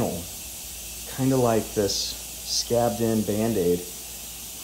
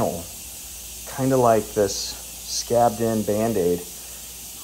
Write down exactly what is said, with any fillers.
kind of like this scabbed in Band-Aid